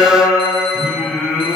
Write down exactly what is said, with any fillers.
(no speech)